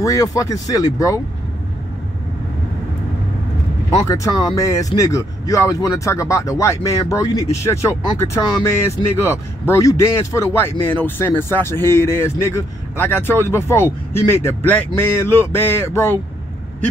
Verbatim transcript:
Real fucking silly, bro. Uncle Tom ass nigga. You always want to talk about the white man, bro. You need to shut your Uncle Tom ass nigga up. Bro, you dance for the white man, old Sam and Sasha head ass nigga. Like I told you before, he made the black man look bad, bro.